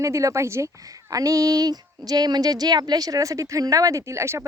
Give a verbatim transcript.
दिलं पाहिजे आणि जे म्हणजे जे आपल्या शरीरासाठी थंडावा देतील अशा